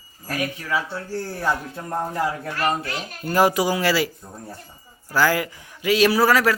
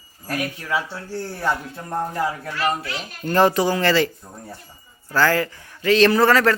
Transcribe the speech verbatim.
శివరాత్రికి అదృష్టం బాగుంది, ఆరోగ్యం బాగుంటే ఇంకా తూకం కదా రాయ రే ఎమ్నుగానే పెడతా.